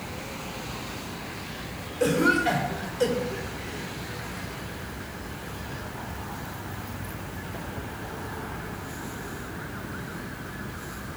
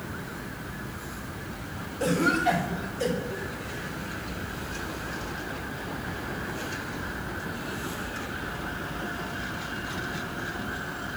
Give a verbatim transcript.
(no speech)